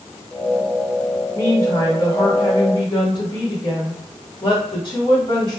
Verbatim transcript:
Meantime, the heart having begun to beat again, let the two adventurers